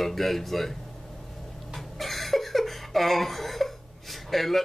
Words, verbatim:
games like um and let